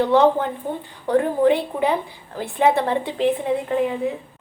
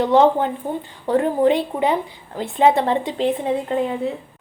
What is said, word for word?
ரலியல்லாஹு அன்ஹும் ஒரு முறை கூட இஸ்லாத்தை மறுத்து பேசினதே கிடையாது.